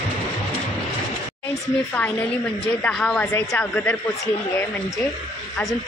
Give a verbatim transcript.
Friends, मी finally म्हणजे दहा वाजायच्या अगोदर पोचलेली आहे. म्हणजे अजून